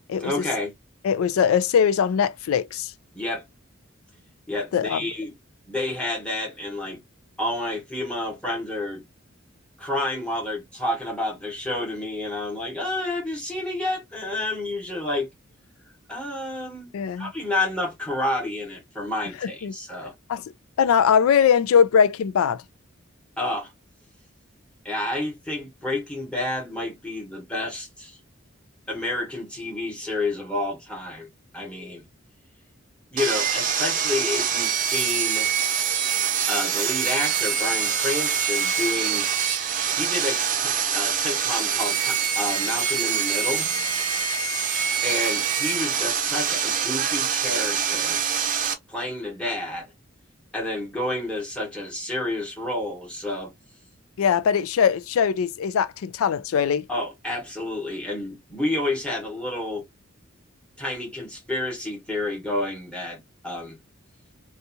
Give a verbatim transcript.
It was okay. A, it was a, a series on Netflix. Yep. Yep. That, they um, they had that, and like all my female friends are crying while they're talking about the show to me, and I'm like, oh, have you seen it yet? And I'm usually like, um, yeah. probably not enough karate in it for my taste. So. And I, I really enjoyed Breaking Bad. Oh, yeah, I think Breaking Bad might be the best American T V series of all time. I mean, you know, especially if you've seen uh, the lead actor, Bryan Cranston, doing, he did a, a sitcom called uh, Malcolm in the Middle, and he was just such a goofy character playing the dad, and then going to such a serious role. So yeah, but it showed it showed his, his acting talents, really. Oh, absolutely. And we always had a little tiny conspiracy theory going that um